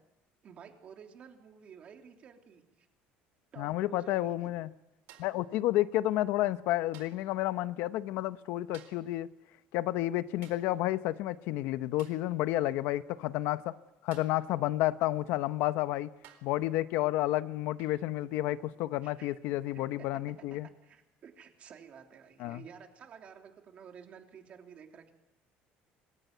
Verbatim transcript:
भाई original movie भाई richer की। हाँ मुझे पता है वो, मुझे मैं उसी को देख के तो मैं थोड़ा इंस्पायर देखने का मेरा मन किया था कि मतलब स्टोरी तो अच्छी होती है, क्या पता ये भी अच्छी निकल जाए। भाई सच में अच्छी निकली थी, दो सीजन बढ़िया लगे भाई। एक तो खतरनाक सा खतरनाक सा बंदा, इतना ऊंचा लंबा सा भाई, बॉडी देख के और अलग मोटिवेशन मिलती है भाई, कुछ तो करना चाहिए, इसकी जैसी बॉडी बनानी चाहिए। सही बात है भाई। हाँ। यार अच्छा लगा यार मेरे को, तुमने ओरिजिनल टीचर भी देख रखी।